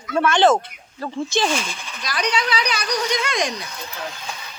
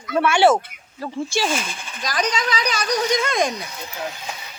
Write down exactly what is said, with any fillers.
ভালো ঘুরছে গাড়ি গাড়ি আগে ঘুরে খাবেন না